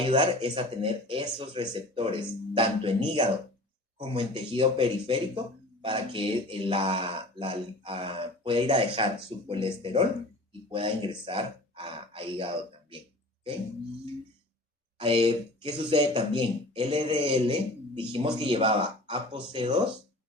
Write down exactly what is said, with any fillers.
ayudar es a tener esos receptores, tanto en hígado como en tejido periférico, para que la, la, a, pueda ir a dejar su colesterol y pueda ingresar a, a hígado también. ¿Okay? Eh, ¿Qué sucede también? L D L, dijimos que llevaba A P O C dos